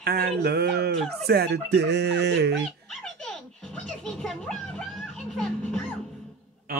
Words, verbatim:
I love Saturday. We just need some rah-rah and some